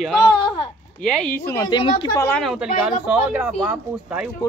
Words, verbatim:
Porra! E é isso, mano. Tem muito o que falar não, tá ligado? Só gravar, postar e o